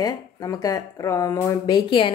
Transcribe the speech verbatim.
നമുക്ക് ബേക്ക് ചെയ്യാൻ